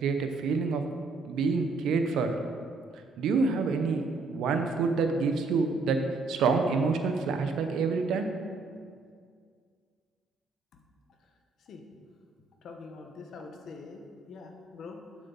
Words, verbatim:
create a feeling of being cared for. Do you have any one food that gives you that strong emotional flashback every time? See, talking about this, I would say, yeah, bro.